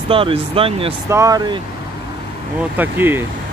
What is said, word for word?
Старый, здание старые. Вот такие.